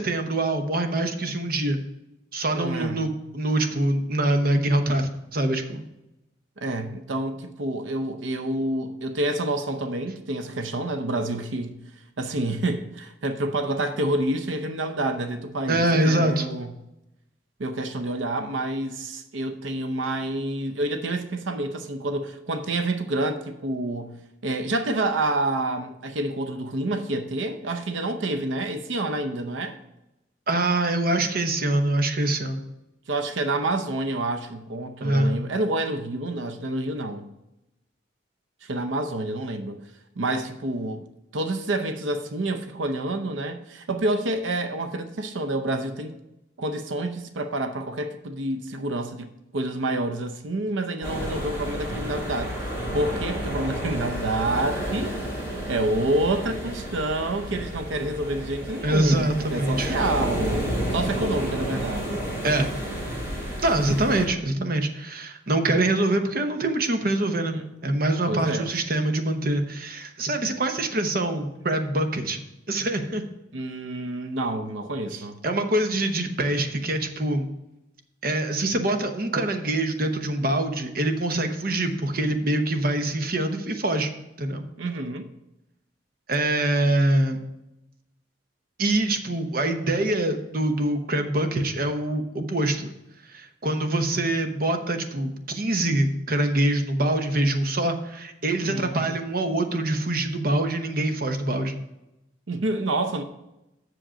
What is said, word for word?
setembro, uau, morre mais do que isso em um dia. Só no, é. no, no tipo, na, na guerra ao tráfico, sabe? Tipo... É, então, tipo, eu, eu, eu tenho essa noção também, que tem essa questão, né, do Brasil que, assim, é preocupado com ataque terrorista e a criminalidade, né, dentro do país. É, né? Exato. Então, meu questão de olhar, mas eu tenho mais... Eu ainda tenho esse pensamento, assim, quando, quando tem evento grande, tipo... É, já teve a, a, aquele encontro do clima que ia ter? Eu acho que ainda não teve, né? Esse ano ainda, não é? Ah, eu acho que é esse ano, eu acho que é esse ano. Que eu acho que é na Amazônia, eu acho, encontro, é. não lembro. É no, é no Rio, não, acho que não é no Rio, não. Acho que é na Amazônia, não lembro. Mas, tipo, todos esses eventos assim, eu fico olhando, né? O pior é que é uma grande questão, né? O Brasil tem condições de se preparar para qualquer tipo de segurança de coisas maiores assim, mas ainda não resolveu o problema da criminalidade. Por quê? Porque o problema da criminalidade é outra questão que eles não querem resolver de jeito nenhum. Exatamente. É social, socioeconômica, na verdade. É. Não, exatamente, exatamente. Não querem resolver porque não tem motivo para resolver, né? É mais uma pois parte é. do sistema de manter. Sabe, você conhece a expressão crab bucket? hum, não, não conheço. É uma coisa de, de pesca que é tipo... É, se você bota um caranguejo dentro de um balde, ele consegue fugir, porque ele meio que vai se enfiando e foge, entendeu? Uhum. É... E, tipo, a ideia do, do crab bucket é o oposto. Quando você bota, tipo, quinze caranguejos no balde em vez de um só, eles atrapalham um ao outro de fugir do balde e ninguém foge do balde. Nossa.